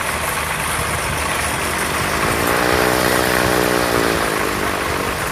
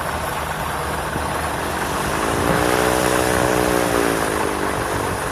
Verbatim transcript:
(no speech)